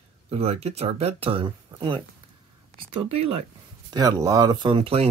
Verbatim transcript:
They're like, it's our bedtime. I'm like, it's still daylight. They had a lot of fun playing.